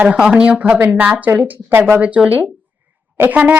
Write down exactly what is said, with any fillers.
আর অনিয়ম ভাবে না চলি, ঠিকঠাক ভাবে চলি। এখানে